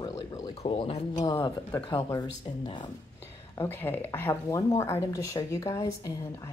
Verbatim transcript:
Really, really cool. And I love the colors in them. Okay, I have one more item to show you guys, and I